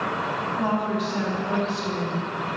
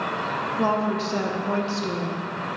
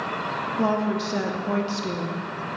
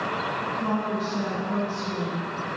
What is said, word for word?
Crawford said, Right, sir.